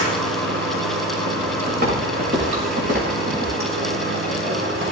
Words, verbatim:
(no speech)